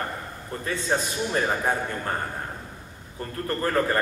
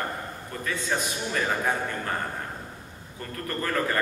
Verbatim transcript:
potesse assumere la carne umana, con tutto quello che la